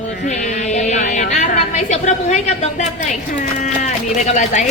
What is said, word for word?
โอเคน่ารักไหมเสียงปรบมือให้กับน้องแบมหน่อยค่ะนี่เป็นกำลังใจให้